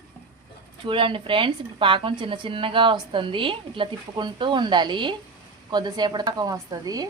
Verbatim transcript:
చూడండి ఫ్రెండ్స్, ఇప్పుడు పాకం చిన్న చిన్నగా వస్తుంది. ఇట్లా తిప్పుకుంటూ ఉండాలి, కొద్దిసేపటి దాకా వస్తుంది.